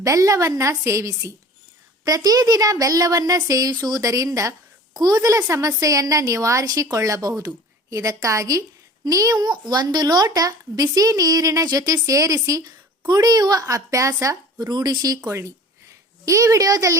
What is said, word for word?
ಬೆಲ್ಲವನ್ನ ಸೇವಿಸಿ. ಪ್ರತಿದಿನ ಬೆಲ್ಲವನ್ನ ಸೇವಿಸುವುದರಿಂದ ಕೂದಲ ಸಮಸ್ಯೆಯನ್ನ ನಿವಾರಿಸಿಕೊಳ್ಳಬಹುದು. ಇದಕ್ಕಾಗಿ ನೀವು ಒಂದು ಲೋಟ ಬಿಸಿ ನೀರಿನ ಜೊತೆ ಸೇರಿಸಿ ಕುಡಿಯುವ ಅಭ್ಯಾಸ ರೂಢಿಸಿಕೊಳ್ಳಿ. ಈ ವಿಡಿಯೋದಲ್ಲಿ